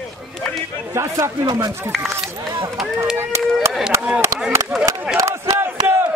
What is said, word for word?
Das sagt mir noch mein Gesicht.